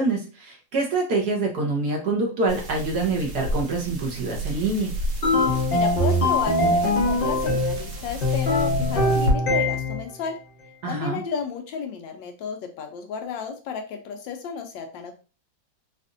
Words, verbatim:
¿Qué estrategias de economía conductual ayudan a evitar compras impulsivas en línea? Mira, puedes probar poner las compras en una lista de espera o fijar un límite de gasto mensual. También Ajá. ayuda mucho a eliminar métodos de pagos guardados para que el proceso no sea tan